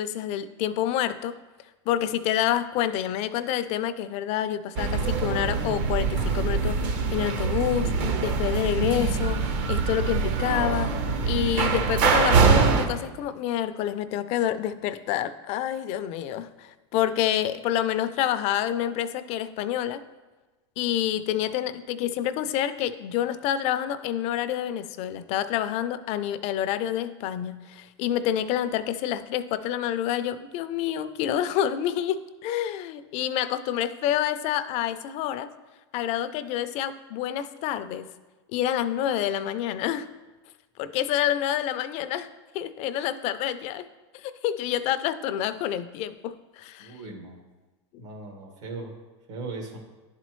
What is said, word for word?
del tiempo muerto, porque si te dabas cuenta, yo me di cuenta del tema que es verdad, yo pasaba casi que una hora o cuarenta y cinco minutos en el autobús, después de regreso, esto es lo que implicaba, y después cuando la cosa es como miércoles, me tengo que despertar, ay Dios mío, porque por lo menos trabajaba en una empresa que era española, y tenía que siempre considerar que yo no estaba trabajando en un horario de Venezuela, estaba trabajando a nivel, el horario de España. Y me tenía que levantar que sea las tres, cuatro de la madrugada. Y yo, Dios mío, quiero dormir. Y me acostumbré feo a, esa, a esas horas, a grado que yo decía buenas tardes. Y eran las nueve de la mañana. Porque eso era las nueve de la mañana. Era la tarde allá. Y yo ya estaba trastornada con el tiempo. Uy, no, no, no, no, feo, feo eso.